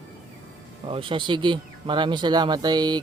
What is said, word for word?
O siya, sige. Maraming salamat ay